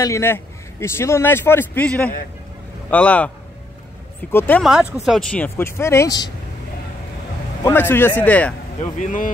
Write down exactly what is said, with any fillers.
ali, né? Estilo Need for Speed, né? É. Olha lá, ó. Ficou temático o Celtinha, ficou diferente. Como Mas, é que surgiu é, essa ideia? Eu vi num...